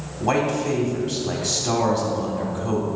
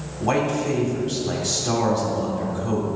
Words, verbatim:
White favors like stars upon their coat,